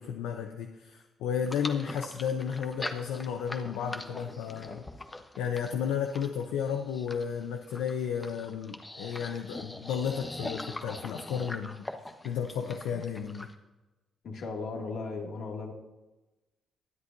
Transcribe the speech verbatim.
في دماغك دي، ودايما حاسس دايما ان احنا وجهة نظرنا قريبة من بعض كده. ف يعني اتمنى لك كل التوفيق يا رب، وانك تلاقي آم، يعني ضلتك في في الت- في الافكار اللي انت بتفكر فيها دايما. ان شاء الله. انا والله وانا والله